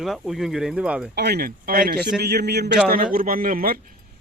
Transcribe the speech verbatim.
uygun göreyim değil mi abi? Aynen. Aynen. Herkesin Şimdi yirmi yirmi beş tane kurbanlığım var.